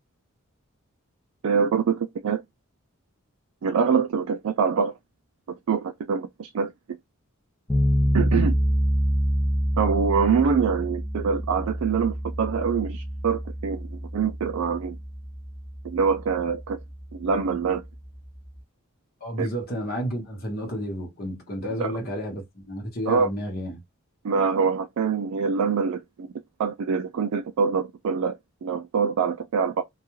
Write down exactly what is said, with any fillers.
هي برضه كافيهات، من الأغلب بتبقى كافيهات على البحر، مفتوحة كده مفيهاش ناس كتير. أو عموما يعني بتبقى القعدات اللي أنا بفضلها قوي مش شرط فين، المهم تبقى مع مين، اللي هو ك... ك... لما المغرب. اه بالظبط، انا معاك جدا في النقطه دي، وكنت كنت عايز اقول لك عليها بس ما كانتش جايه على اه دماغي يعني. ما هو حرفيا هي اللمة اللي بتحدد إذا كنت أنت تقعد مبسوط ولا لأ. لو بتقعد على كافيه على البحر